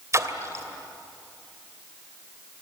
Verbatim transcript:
(no speech)